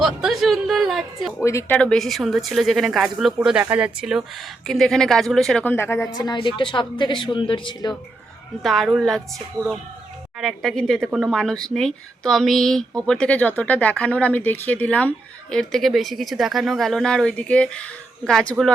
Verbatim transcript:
কত সুন্দর লাগছে। ওই দিকটা আরো বেশি সুন্দর ছিল, যেখানে গাছগুলো পুরো দেখা যাচ্ছিল, কিন্তু এখানে গাছগুলো সেরকম দেখা যাচ্ছে না। ওই দিকটা সব থেকে সুন্দর ছিল, দারুণ লাগছে পুরো। আর একটা কিন্তু এতে কোনো মানুষ নেই। তো আমি ওপর থেকে যতটা দেখানোর আমি দেখিয়ে দিলাম, এর থেকে বেশি কিছু দেখানো গেল না। আর ওইদিকে গাছগুলো